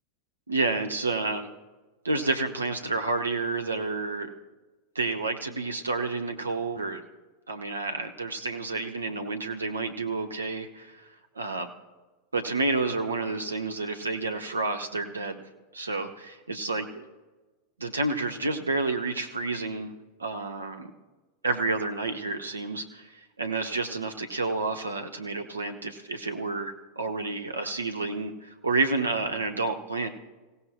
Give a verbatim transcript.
Yeah, it's uh there's different plants that are hardier that are they like to be started in the cold or I mean, I, I, there's things that even in the winter they might do okay. Uh, but tomatoes are one of those things that if they get a frost, they're dead. So it's like the temperatures just barely reach freezing um, every other night here, it seems, and that's just enough to kill off a tomato plant if if it were already a seedling or even uh, an adult plant.